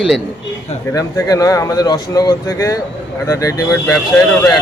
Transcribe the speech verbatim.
সেখান থেকে নয়, আমাদের অশোকনগর থেকে একটা রেডিমেড ব্যবসায়ীরা ওরা